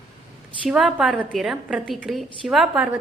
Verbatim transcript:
ಶಿವ ಪಾರ್ವತಿಯರ ಪ್ರತಿಕ್ರಿಯೆ. ಶಿವ ಪಾರ್ವತಿ